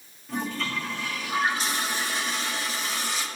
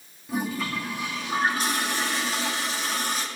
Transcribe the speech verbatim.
(no speech)